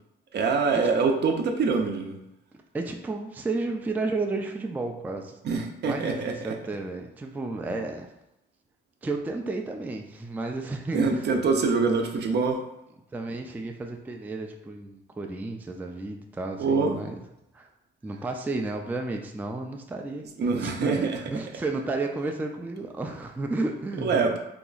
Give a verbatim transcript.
É, a- É, é, é tipo, o topo da pirâmide. é tipo você virar jogador de futebol, quase. Mais difícil até, velho. Tipo, é. Que eu tentei também, mas assim, Tentou ser jogador de futebol? também cheguei a fazer peneira, tipo, em Corinthians, da vida e tal, assim, mas Pô, não passei, né? Obviamente, senão eu não estaria aqui. não- Você não estaria conversando comigo, não. Ué,